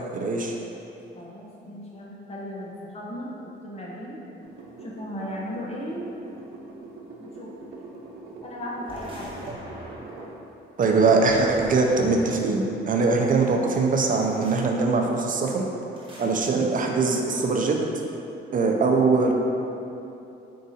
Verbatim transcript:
العيش. طيب يبقى احنا كده متفقين، يعني احنا كده متوقفين بس عن ان احنا نجمع فلوس السفر علشان احجز السوبر جيت، آه، او